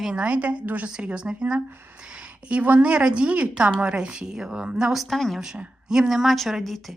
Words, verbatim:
Війна йде, дуже серйозна війна. І вони радіють там у РФ на останнє вже. Їм нема чого радіти.